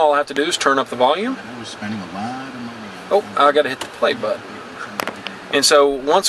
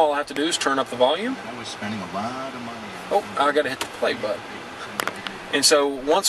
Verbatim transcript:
All I have to do is turn up the volume. I was spending a lot of money on oh, I got to hit the play button. And so once